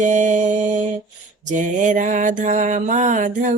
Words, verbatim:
Jai Jai Radha Madhav